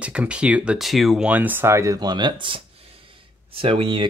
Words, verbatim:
to compute the two one-sided limits. So we need